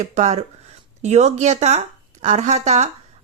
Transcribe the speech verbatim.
చెప్పారు. యోగ్యత, అర్హత,